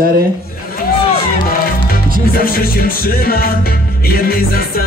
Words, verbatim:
Dzień zawsze się trzyma jednej zasady.